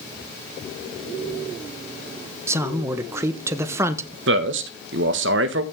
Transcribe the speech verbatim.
Some were to creep to the front. First, you are sorry for